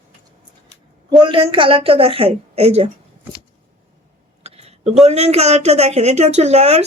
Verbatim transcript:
golden কালারটা দেখাই, এই যে গোল্ডেন কালারটা দেখেন, এটা হচ্ছে লার্জ